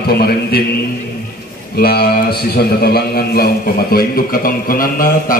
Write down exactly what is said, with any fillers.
Pemerintah la sison datalangan la umpama to induk katon konana